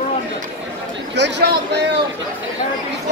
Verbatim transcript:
Good job, Leo.